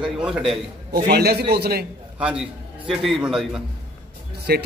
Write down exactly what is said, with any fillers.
ਉਹਨੂੰ ਛੱਡਿਆ ਜੀ। ਉਹ ਫੜ ਲਿਆ ਸੀ ਪੁਲਿਸ ਨੇ? ਹਾਂਜੀ, ਸੇਠੀ ਪਿੰਡਾ ਜੀ ਨਾ।